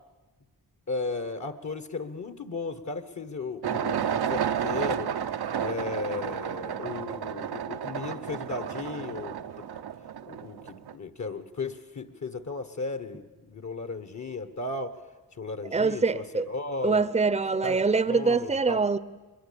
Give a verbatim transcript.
é, atores que eram muito bons. O cara que fez o, o, o Zé Dinheiro, é, o, o menino que fez o Dadinho, o, que, que era, depois fe- fez até uma série, virou Laranjinha e tal. Tinha o É o, Laranjinha, tinha o Ce- o Acerola, o Acerola, cara eu que lembro do some e tal. Acerola.